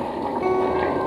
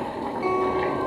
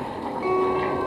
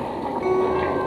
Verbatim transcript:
(no speech)